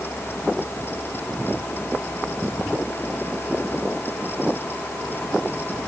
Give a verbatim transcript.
(no speech)